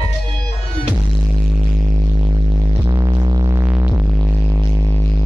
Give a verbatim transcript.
(no speech)